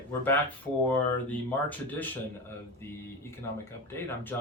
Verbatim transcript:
We're back for the March edition of the Economic Update. I'm John